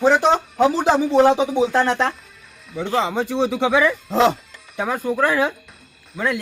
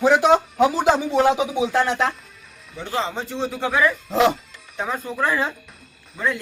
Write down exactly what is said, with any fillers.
ફરે તો હમું તો હમું બોલાવતો તો બોલતા નતા બરોબર. આમાં કેવું હતું ખબર હે? હા, તમારા છોકરા ને મને